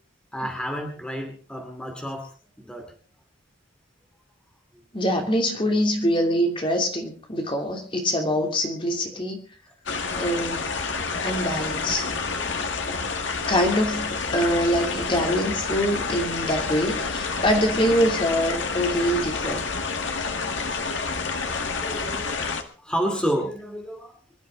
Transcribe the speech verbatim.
I haven't tried uh, much of that. Japanese food is really interesting because it's about simplicity and, and balance. Kind of uh, like Italian food in that way, but the flavors are totally different. How so?